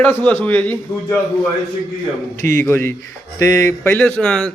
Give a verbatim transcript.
ਕਿਹੜਾ ਸੂਆ ਸੂਏ ਜੀ? ਦੂਜਾ ਸੂਆ ਇਹ ਛਿੱਗੀ ਆ। ਠੀਕ ਹੋ ਜੀ। ਤੇ ਪਹਿਲੇ